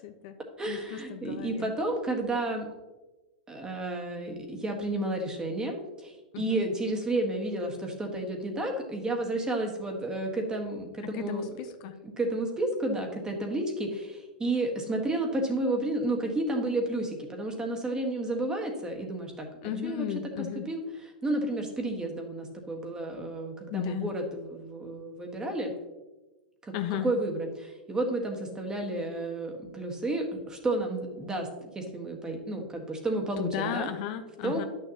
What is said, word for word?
Это искусство И говорить. потом, когда, э, я принимала решение Мгм. и через время видела, что что-то идёт не так, я возвращалась вот, э, к этом к А к этому этому списку? к этому списку, да, к этой табличке и смотрела, почему его приня ну, какие там были плюсики. Потому что оно со временем забывается, и думаешь: "Так, а чё я вообще Мгм, так мгм. поступил?" Ну, например, с переездом у нас такое было, э, когда мы Да. город в в выбирали, как Ага. какой выбрать. И вот мы там составляли, э, плюсы, что нам д даст, если мы пое ну, как бы, что мы получим, Туда, да, ага, в том ага.